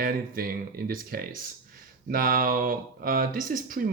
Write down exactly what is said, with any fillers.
anything in this case. Now, uh, this is pretty